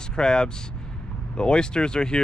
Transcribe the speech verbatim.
crabs. The oysters are here.